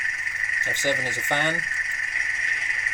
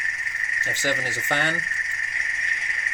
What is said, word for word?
F seven is a fan.